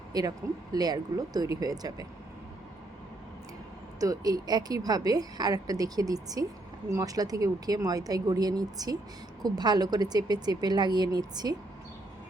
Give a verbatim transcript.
এরকম লেয়ারগুলো তৈরি হয়ে যাবে। তো এই একইভাবে আর একটা দেখিয়ে দিচ্ছি। মশলা থেকে উঠিয়ে ময়দায় গড়িয়ে নিচ্ছি, খুব ভালো করে চেপে চেপে লাগিয়ে নিচ্ছি।